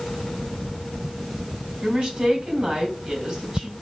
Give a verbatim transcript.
Your mistake in life is that you